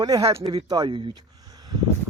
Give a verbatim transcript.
Вони геть не відтаюють.